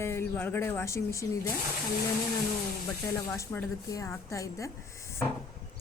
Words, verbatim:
ಇಲ್ಲಿ ಒಳಗಡೆ washing machine ಇದೆ, ಅಲ್ಲೇ ನಾನು ಬಟ್ಟೆ ಎಲ್ಲ ವಾಶ್ ಮಾಡೋದಕ್ಕೆ ಹಾಕ್ತಾ ಇದ್ದೆ.